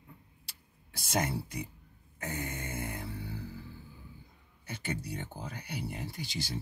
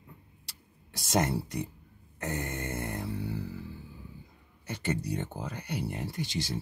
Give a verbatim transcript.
Senti, ehm, e che dire cuore? E niente, ci sentiamo.